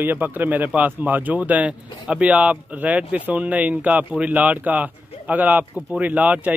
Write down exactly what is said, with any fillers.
ये बकरे मेरे पास मौजूद हैं। अभी आप रेट भी सुन लें इनका पूरी लाट का। अगर आपको पूरी लाट चाहिए